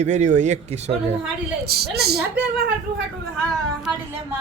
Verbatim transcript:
પહેરી હોય એક કિસ્સો છે.